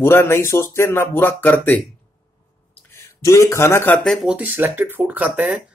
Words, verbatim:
बुरा नहीं सोचते ना बुरा करते। जो ये खाना खाते हैं बहुत ही सिलेक्टेड फूड खाते हैं,